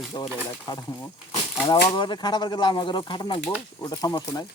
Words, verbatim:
খাটামো আর আমাকে খাটাবার গেলে আমাদেরও খাটা নাকবো, ওটা সমস্যা নাই।